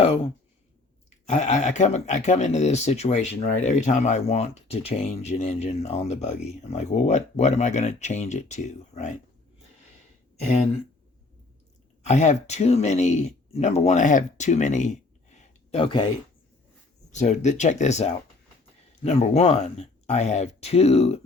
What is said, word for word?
So I, I come I come into this situation, right? Every time I want to change an engine on the buggy, I'm like, well, what what am I going to change it to, right? And I have too many. Number one, I have too many. Okay, so th- check this out. Number one, I have too